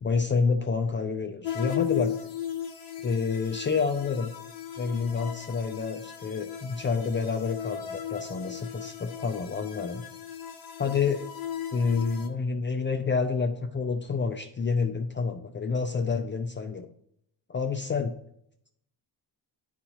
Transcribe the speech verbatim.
Mayıs ayında puan kaybı veriyorsun. Ya hadi bak e, şeyi anlarım. Ne bileyim Galatasaray'la işte içeride beraber kaldı deplasmanda sıfır sıfır tamam anlarım. Hadi e, ne bileyim evine geldiler takımın oturmamıştı yenildin tamam bak hadi Galatasaray derbilerini saymıyorum. Abi sen